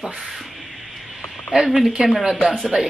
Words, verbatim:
Off. I'll bring the camera down so that you